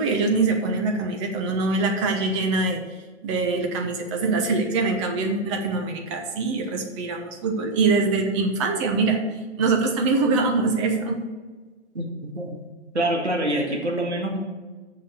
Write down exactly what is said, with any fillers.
y ellos ni se ponen la camiseta, uno no ve la calle llena de, de camisetas de la selección, en cambio en Latinoamérica sí respiramos fútbol, y desde infancia, mira, nosotros también jugábamos eso. Claro, claro, y aquí por lo menos